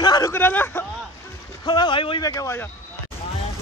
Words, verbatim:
रुक रहा ना, हमें भाई वही पे क्या आया।